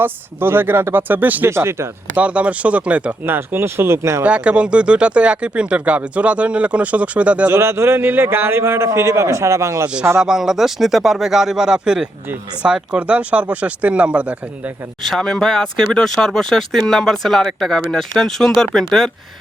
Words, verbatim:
দুধের গ্যারান্টি পাচ্ছে বিশ লিটার। দরদামের সুযোগ নেই তো? না, কোনো সুযোগ নেই। এক এবং দুই দুইটাতে একই প্রিন্টের গাবি। জোড়া ধরে নিলে কোনো সুযোগ সুবিধা দেওয়া যাবে? জোড়া ধরে নিলে গাড়ি ভাড়াটা ফ্রি পাবে সারা বাংলাদেশ। সারা বাংলাদেশ নিতে পারবে, গাড়ি ভাড়া ফ্রি। জি, সাইড করে দেন। সর্বশেষ তিন নাম্বার দেখাই। দেখেন শামিম ভাই, আজকে ভিডিওর সর্বশেষ তিন নাম্বার ছিল আরেকটা গাবি নিয়ে আসলেন, সুন্দর প্রিন্টের।